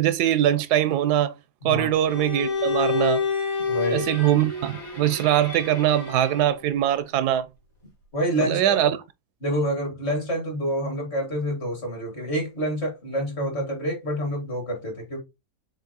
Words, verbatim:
जैसे lunch time होना, हाँ। कॉरिडोर में गेड़िया मारना, वही। ऐसे घूमना, वो शरारतें करना, भागना, फिर मार खाना। वही मतलब लंच यार टाइम। अलग। देखो अगर लंच टाइम तो दो हम लोग करते थे, दो समझो कि एक लंच लंच का होता था ब्रेक, बट हम लोग दो करते थे क्यों?